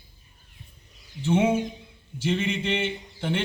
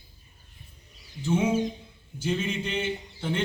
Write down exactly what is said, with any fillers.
જો હું જેવી રીતે તને